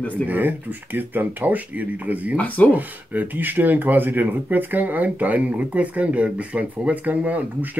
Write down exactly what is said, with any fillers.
Das Ding nee, du gehst, dann tauscht ihr die Dresinen. Ach so. Die stellen quasi den Rückwärtsgang ein, deinen Rückwärtsgang, der bislang Vorwärtsgang war, und du stellst